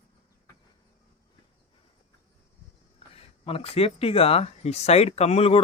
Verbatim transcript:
మనకు సేఫ్టీగా ఈ సైడ్ కమ్ములు కూడా